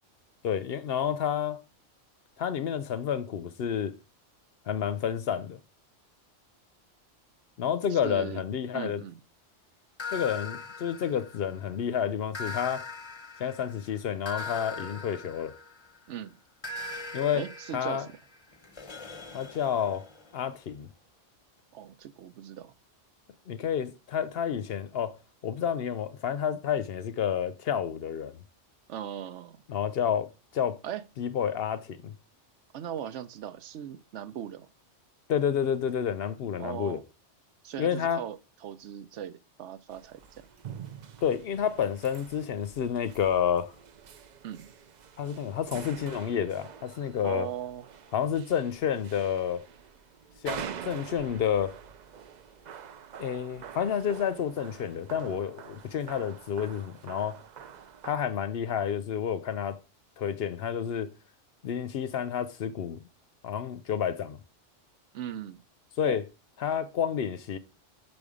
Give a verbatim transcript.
对，因然后它它里面的成分股是还蛮分散的。然后这个人是，很厉害的，嗯嗯，这个人就是这个人很厉害的地方是他现在三十七岁，然后他已经退休了，嗯，因为哎，是叫什他么？他叫阿婷，哦，这个我不知道。你可以他他以前哦，我不知道你有没有，反正他他以前也是个跳舞的人，嗯，然后叫叫 哎，B boy 阿婷，啊，那我好像知道，是南部的哦。对对对对对对对，南部的南部的，哦，所以他就是因为他靠投资在发发财这样。对，因为他本身之前是那个嗯，他是那个他从事金融业的啊，他是那个哦，好像是证券的，像证券的，诶，反正他就是在做证券的，但我我不确定他的职位是什么。然后他还蛮厉害的，就是我有看他推荐，他就是零零七三，他持股好像九百张，嗯，哦，所以他光领息